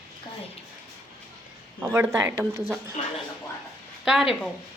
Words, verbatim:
काय आवडता आयटम तुझा? का रे भाऊ?